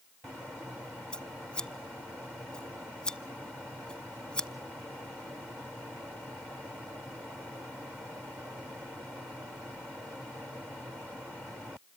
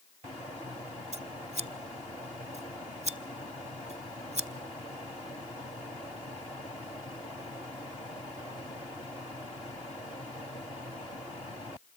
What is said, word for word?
(no speech)